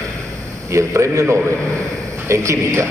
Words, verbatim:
y el Premio Nobel en Química.